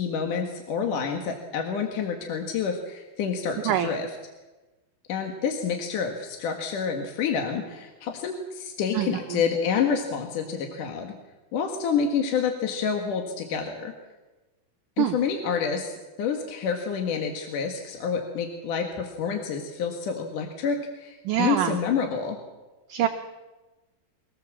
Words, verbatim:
key moments or lines that everyone can return to if things start to Right. drift. And this mixture of structure and freedom helps them stay Mhm. connected and responsive to the crowd while still making sure that the show holds together. And for Hmm. many artists, those carefully managed risks are what make live performances feel so electric and so Yeah. memorable. Yeah.